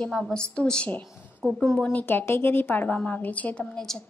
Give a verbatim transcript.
જેમાં વસ્તુ છે કુટુંબોની કેટેગરી પાડવામાં આવી છે. તમને